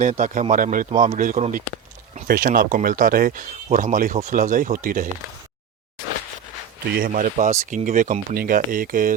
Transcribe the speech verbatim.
दें ताकि हमारे मेरी तमाम वीडियो का नोटिफिकेशन आपको मिलता रहे और हमारी हौसला अफजाई होती रहे। तो ये हमारे पास किंगवे कंपनी का एक